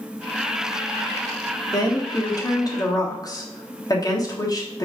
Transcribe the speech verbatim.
Then he returned to the rocks, against which the